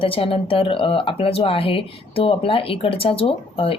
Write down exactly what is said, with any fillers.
त्याच्यानंतर आपला जो आहे तो आपला इकडचा जो